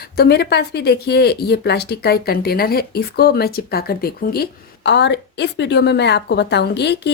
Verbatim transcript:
तो मेरे पास भी देखिए ये प्लास्टिक का एक कंटेनर है, इसको मैं चिपका कर देखूंगी और इस वीडियो में मैं आपको बताऊंगी कि